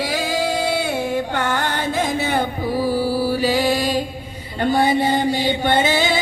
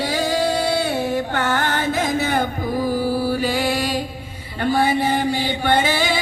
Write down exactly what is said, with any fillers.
पालन फूले मन में पड़े